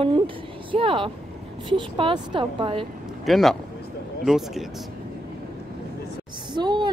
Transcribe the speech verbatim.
Und ja, viel Spaß dabei. Genau, los geht's. So.